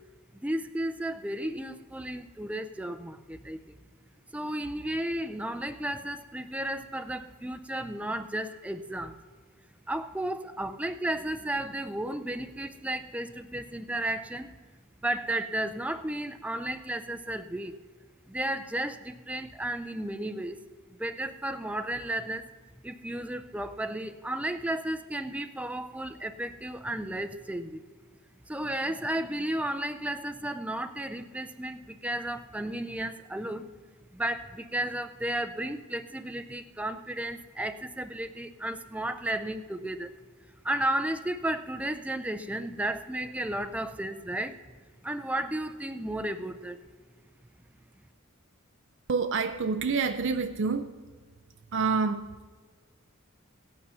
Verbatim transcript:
These skills are very useful in today's job market, I think. So in way, online classes prepare us for the future, not just exams. Of course, offline classes have their own benefits like face-to-face interaction, but that does not mean online classes are weak. They are just different and in many ways better for modern learners if used properly. Online classes can be powerful, effective, and life-changing. So yes, I believe online classes are not a replacement because of convenience alone, but because of they are bring flexibility, confidence, accessibility, and smart learning together. And honestly, for today's generation, that's make a lot of sense, right? And what do you think more about that? So I totally agree with you. Um,